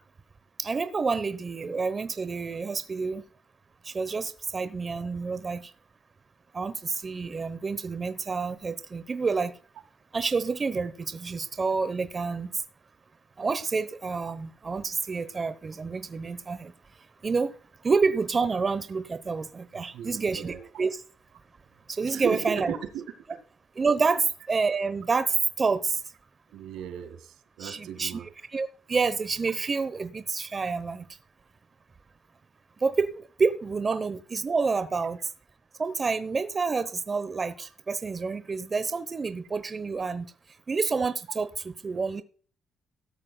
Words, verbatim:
I remember one lady, I went to the hospital. She was just beside me and was like, I want to see, um, going to the mental health clinic. People were like, and she was looking very beautiful. She's tall, elegant. And when she said, um, I want to see a therapist, I'm going to the mental health, you know, the way people turn around to look at her was like, ah, this girl, she did grace. So this girl will find like, you know, that's um, that thought. Yes, that She, she may stigma. feel, yes, she may feel a bit shy and like, but people people will not know. It's not all about. Sometimes mental health is not like the person is running crazy. There's something maybe bothering you, and you need someone to talk to to only.